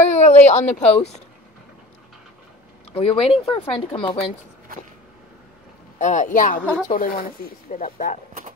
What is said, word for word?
we were late on the post. We were waiting for a friend to come over and, uh, yeah, we totally want to see you spit up that.